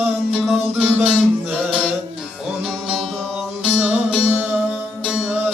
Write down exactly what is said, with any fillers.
kaldı bende, onu da alsana.